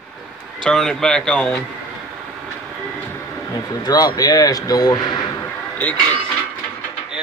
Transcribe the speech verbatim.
turn it back on. If we drop the ash door, it gets